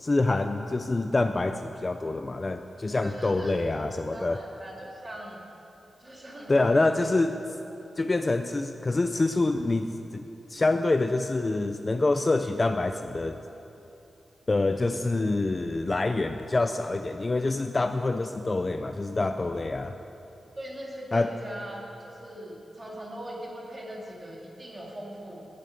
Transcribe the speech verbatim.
是含就是蛋白质比较多的嘛，那就像豆类啊什么的。对啊，那就是就变成吃，可是吃素你相对的就是能够摄取蛋白质的的，就是来源比较少一点，因为就是大部分都是豆类嘛，就是大豆类啊。对那些店家。